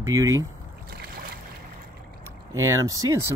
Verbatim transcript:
beauty. And I'm seeing some